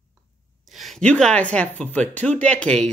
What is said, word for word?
You guys have, for, for two decades,